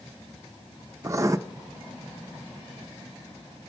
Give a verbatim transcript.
(no speech)